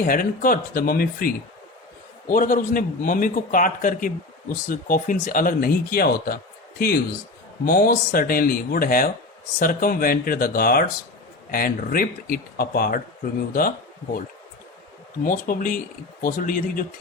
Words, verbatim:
hadn't cut the mummy free, और अगर उसने मम्मी को काट करके उस कॉफिन से अलग नहीं किया होता, thieves most certainly would have circumvented the guards and ripped it apart to remove the gold. Most probably possibility ये थी कि जो